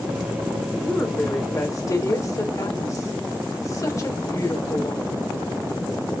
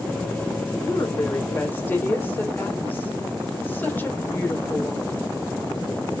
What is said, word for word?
"You are very fastidious," said Alice. "Such a beautiful one."